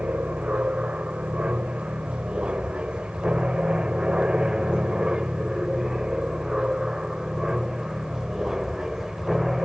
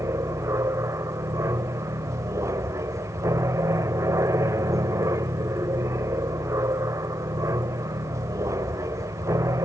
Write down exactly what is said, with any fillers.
(no speech)